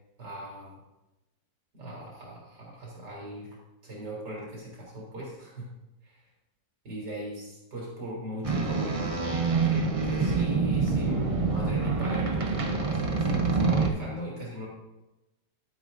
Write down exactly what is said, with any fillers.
a, a- a- al señor con el que se casó, pues. Y de ahí, s- pues por mucho por verme como de que crecí sin madre ni padre, porque mis papás se me estaban alejando y casi no